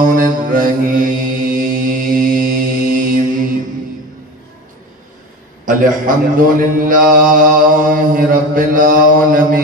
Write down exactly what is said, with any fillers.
अल्हम्दुलिल्लाहि रब्बिल आलमीन।